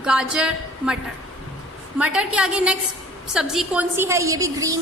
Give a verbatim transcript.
गाजर, मटर। मटर के आगे नेक्स्ट सब्जी कौन सी है? ये भी ग्रीन